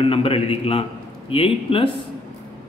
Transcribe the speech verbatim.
Number எழுதிக்கலாம். Eight plus